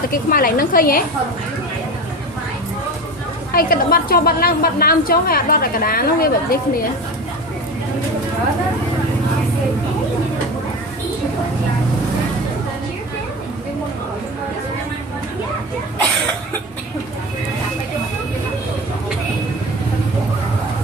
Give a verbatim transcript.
cái mai lại nâng khơi nhé hay cái bắt cho bắt nam bắt nam cho hay bắt lại cả đá nó ngheแบบthis nè